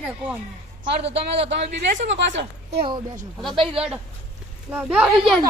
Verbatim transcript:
કોણ હાર તો તમે તો તમે બી બેસો ને પાછળ એ હો બેસો તો દઈ દો લા બે આવી જાય